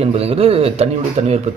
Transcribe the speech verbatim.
என்பதுங்கிறது தண்ணியுடைய தன்மையை